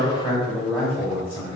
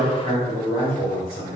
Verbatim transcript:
kind of a rifle inside.